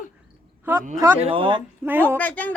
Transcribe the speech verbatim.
หกหกไม่หกได้จัง